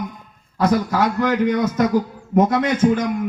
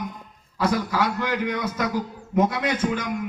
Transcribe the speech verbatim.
అసలు కార్పొరేట్ వ్యవస్థకు ముఖమే చూడం